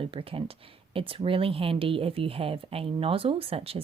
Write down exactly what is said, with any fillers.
lubricant. It's really handy if you have a nozzle such as